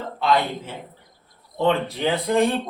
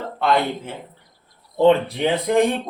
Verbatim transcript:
आई है और जैसे ही